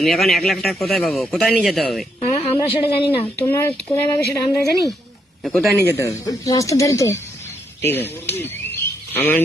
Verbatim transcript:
আমি এখন এক লাখ টাকা কোথায় পাবো? কোথায় নিয়ে যেতে হবে? আমরা সেটা জানি না, তোমরা কোথায় পাবে সেটা আমরা জানি। কোথায় নিয়ে যেতে হবে? রাস্তার ধারে। ঠিক আছে, আমার